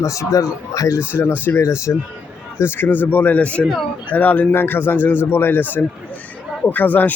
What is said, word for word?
Nasipler hayırlısıyla nasip eylesin. Rızkınızı bol eylesin. Helalinden kazancınızı bol eylesin. O kazanç